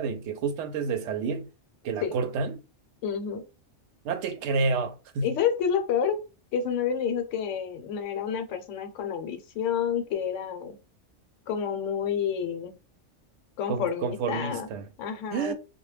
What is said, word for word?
de que justo antes de salir, que la Sí. cortan. Ujú. No te creo. ¿Y sabes qué es lo peor? Que su novio le dijo que no era una persona con ambición, que era como muy Como conformista. conformista. Ajá.